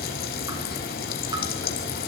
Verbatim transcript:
(no speech)